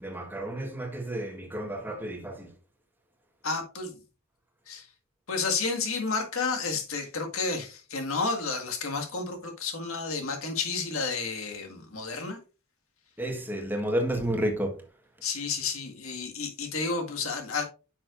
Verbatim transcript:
de macarrones, una que es de microondas, rápido y fácil. Ah, pues, pues así en sí, marca, este, creo que, que no. la- Las que más compro creo que son la de mac and cheese y la de Moderna. Es, el de Moderna es muy rico. Sí, sí, sí. Y, y- y te digo, pues a- a-